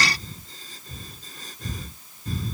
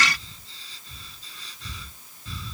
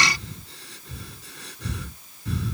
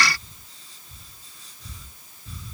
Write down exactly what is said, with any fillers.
(no speech)